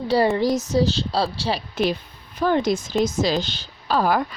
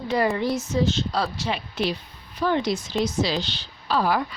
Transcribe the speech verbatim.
The research objective for this research are